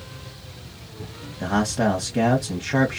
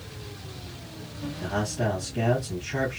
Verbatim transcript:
The hostile scouts and sharpshooters